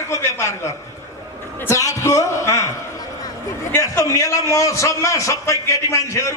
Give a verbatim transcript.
चाटको व्यापार गर्ने चाटको यस्तो मेला महोत्सवमा सबै केटी मान्छेहरू